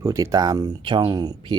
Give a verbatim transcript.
ผู้ติดตามช่อง พี